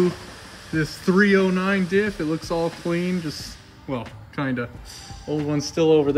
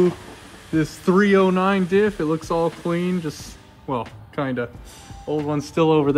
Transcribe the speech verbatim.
This three oh nine diff, it looks all clean, just, well, kinda. Old one's still over there.